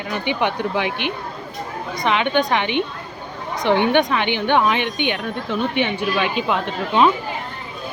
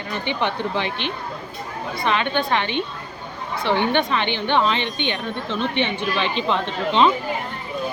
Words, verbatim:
இரநூத்தி பத்து ரூபாய்க்கு. ஸோ அடுத்த சாரீ, ஸோ இந்த சாரீ வந்து ஆயிரத்தி இரநூத்தி தொண்ணூற்றி அஞ்சு ரூபாய்க்கு பார்த்துட்ருக்கோம்.